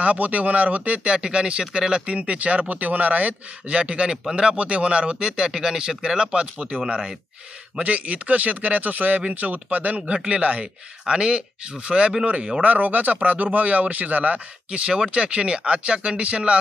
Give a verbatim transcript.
सहा पोते होणार होते त्या ठिकाणी शेतकऱ्याला तीन ते चार पोते होणार आहेत, ज्या ठिकाणी पंधरा पोते होणार होते त्या ठिकाणी शेतकऱ्याला पाच पोते होणार आहेत। म्हणजे इतकं शेतकऱ्याचं सोयाबीनचं उत्पादन घटलेलं आहे आणि सोयाबीनवर एवढा रोगाचा प्रादुर्भाव यावर्षी झाला की शेवटच्या क्षणी आजच्या कंडिशनला